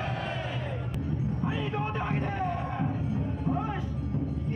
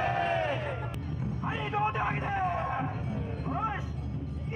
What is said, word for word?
はい、どうであげて。